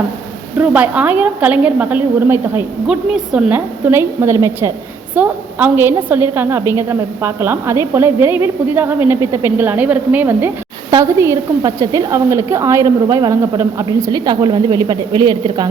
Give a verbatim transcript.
ரூபாய் ஆயிரம் கலைஞர் மகளிர் உரிமை தொகை. குட் நியூஸ் சொன்ன துணை முதலமைச்சர். ஸோ அவங்க என்ன சொல்லியிருக்காங்க அப்படிங்கிறத நம்ம இப்போ பார்க்கலாம். அதே போல் விரைவில் புதிதாக விண்ணப்பித்த பெண்கள் அனைவருக்குமே வந்து தகுதி இருக்கும் பட்சத்தில் அவங்களுக்கு ஆயிரம் ரூபாய் வழங்கப்படும் அப்படின்னு சொல்லி தகவல் வந்து வெளிப்பட்டு வெளியெடுத்திருக்காங்க.